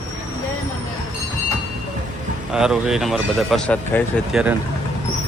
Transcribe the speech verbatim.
સારું એ અમારે બધા પ્રસાદ ખાય છે અત્યારે.